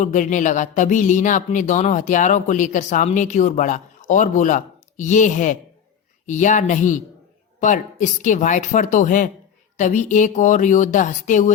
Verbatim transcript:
गिरने लगा। तभी लीना अपने दोनों हथियारों को लेकर सामने की ओर बढ़ा और बोला, ये है या नहीं, पर इसके वाइटफर तो हैं। तभी एक और योद्धा हंसते हुए